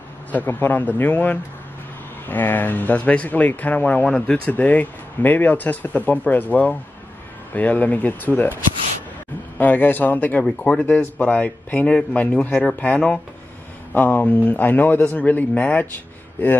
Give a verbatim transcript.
so I can put on the new one. And that's basically kind of what I want to do today. Maybe I'll test fit the bumper as well, but yeah, let me get to that. Alright guys, so I don't think I recorded this, but I painted my new header panel. um, I know it doesn't really match.